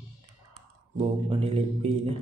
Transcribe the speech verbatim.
บวกอันนี้เลขปีนะ